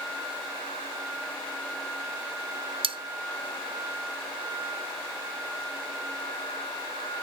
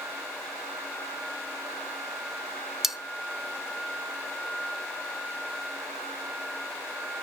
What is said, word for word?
(no speech)